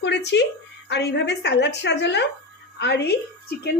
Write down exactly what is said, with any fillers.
করেছি আর এইভাবে স্যালাড সাজালাম আর এই চিকেন